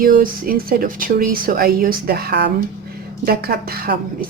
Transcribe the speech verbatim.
use, instead of chorizo, I use the ham, the cut ham. It's